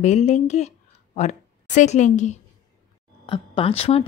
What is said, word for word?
Bell लेंगे और सेक लेंगे। अब पांचवा